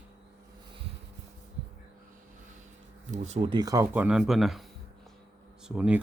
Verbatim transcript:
ดูสูตรที่เข้าก่อนนั้นเพื่อนนะสูตรนี้